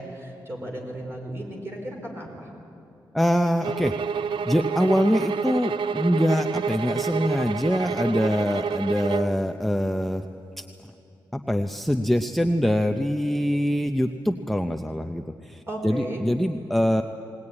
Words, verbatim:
coba dengerin lagu ini, kira-kira karena apa? Eee, oke. Ja awalnya itu nggak, apa ya, nggak sengaja ada ada, eee, apa ya, suggestion dari YouTube kalau nggak salah gitu. Jadi Oke. jadi, eee